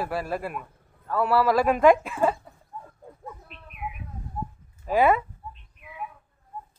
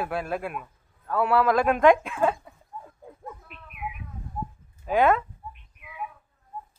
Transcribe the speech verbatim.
ભાઈ લગન નું આવો મામા લગન થાય હે